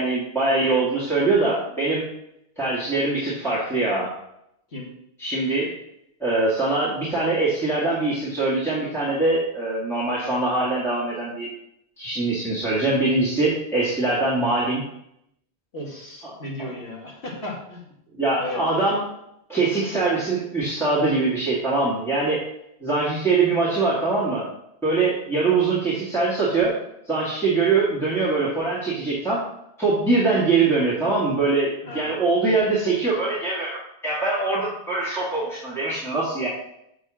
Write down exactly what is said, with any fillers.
yani bayağı iyi olduğunu söylüyor da benim tercihlerim bir tık farklı ya. Kim? Şimdi e, sana bir tane eskilerden bir isim söyleyeceğim. Bir tane de e, normal şu anda halen devam eden bir kişinin ismini söyleyeceğim. Birincisi eskilerden Malin. Of, ne diyor ya? Ya evet. Adam kesik servisin üstadı gibi bir şey, tamam mı? Yani Zanşişte'yle bir maçı var, tamam mı? Böyle yarı uzun kesik servis atıyor. Zanşişte görüyor, dönüyor böyle forehand çekecek tam. Top birden geri dönüyor, tamam mı? Böyle yani olduğu yerde sekiyor, böyle geri dönüyor. Yani ben orada böyle şok olmuştum, demiştim nasıl yani?